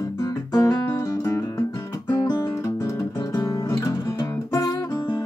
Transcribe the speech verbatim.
(no speech)